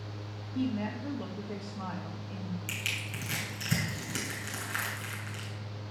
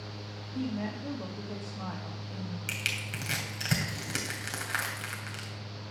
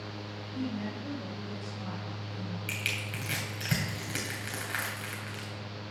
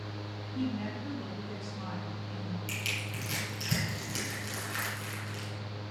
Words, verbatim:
He met her look with a smile.